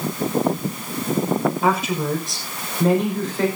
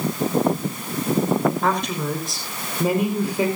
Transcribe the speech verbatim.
Afterwards, many who fixed